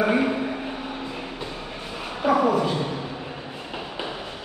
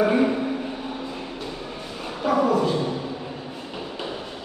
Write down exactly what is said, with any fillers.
Proposition.